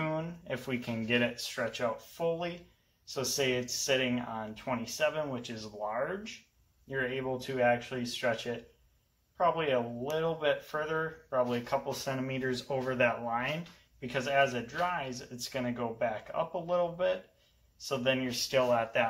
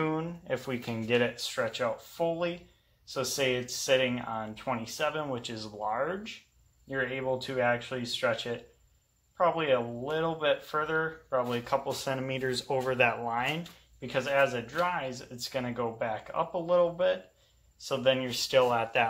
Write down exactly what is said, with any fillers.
if we can get it stretch out fully. So say it's sitting on twenty-seven, which is large, you're able to actually stretch it probably a little bit further, probably a couple centimeters over that line, because as it dries, it's going to go back up a little bit. So then you're still at that